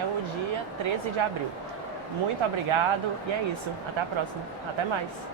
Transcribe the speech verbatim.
É o dia treze de abril. Muito obrigado e é isso. Até a próxima. Até mais.